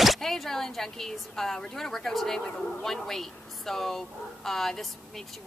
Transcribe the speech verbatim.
Hey Adrenaline Junkies, uh, we're doing a workout today with one weight, so uh, this makes you